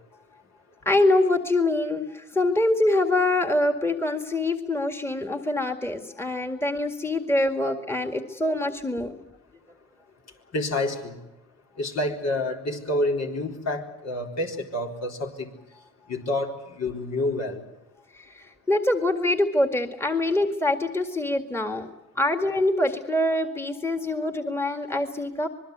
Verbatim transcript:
I know what you mean. Sometimes you have a, uh preconceived notion of an artist, and then you see their work, and it's so much more. Precisely. It's like uh, discovering a new fact, uh, facet of uh, something you thought you knew well. That's a good way to put it. I'm really excited to see it now. Are there any particular pieces you would recommend I seek up?